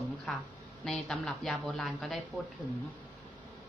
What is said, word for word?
ค่ะในตำรับยาโบราณก็ได้พูดถึง